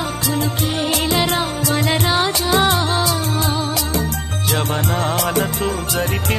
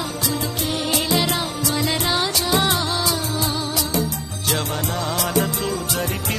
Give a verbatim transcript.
యవనాలతో జరిపి